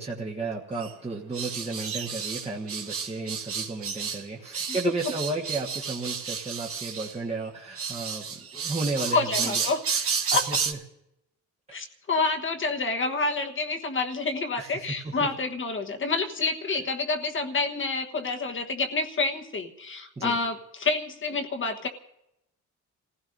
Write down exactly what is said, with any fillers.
अच्छा तरीका है आपका, आप तो दोनों चीज़ें मेंटेन कर रही है, फैमिली, बच्चे, इन सभी को मेंटेन कर रही है। क्या कभी ऐसा हुआ है कि आपके समवन स्पेशल आपके बॉयफ्रेंड या होने वाले हस्बैंड वहाँ तो चल जाएगा, वहाँ लड़के भी सँभाल जाएँगे बातें, वहाँ तो इग्नोर हो जाते हैं। मतलब लिटरली कभी-कभी सम टाइम मैं खुद ऐसा हो जाता है कि अपने फ्रेंड से जी, अ, फ्रेंड से मेरे को बात